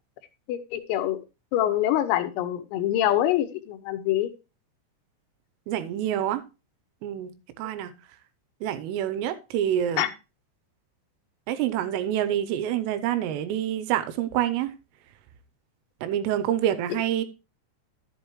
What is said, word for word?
Thì, thì kiểu thường nếu mà rảnh kiểu rảnh nhiều ấy thì chị thường làm gì? Rảnh nhiều á? Ừ, để coi nào. Rảnh nhiều nhất thì đấy, thỉnh thoảng rảnh nhiều thì chị sẽ dành thời gian để đi dạo xung quanh á. Tại bình thường công việc là hay